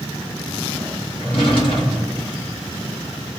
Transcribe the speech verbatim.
(no speech)